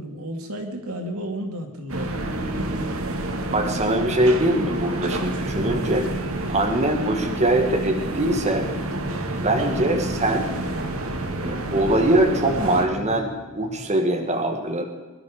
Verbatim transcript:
Olsaydı galiba onu da hatırlarım. Bak sana bir şey diyeyim mi? Burada şimdi düşününce annen o şikayeti ettiyse bence sen olayı çok marjinal uç seviyede algıladın.